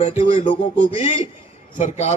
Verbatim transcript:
बैठे हुए लोगों को भी सरकार